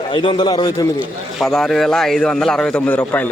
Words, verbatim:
ఐదు వందల అరవై తొమ్మిది పదహారు వేల ఐదు వందల అరవై తొమ్మిది రూపాయలు.